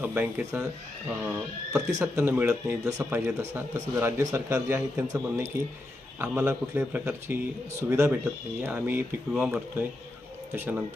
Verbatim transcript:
बँकेचा प्रतिसाद त्यांना मिळत नाही जसं पाहिजे तसा. तसंच राज्य सरकार जे आहे त्यांचं म्हणणं आहे की आम्हाला कुठल्याही प्रकारची सुविधा भेटत नाही आहे, आम्ही पीक विमा भरतो आहे. त्याच्यानंतर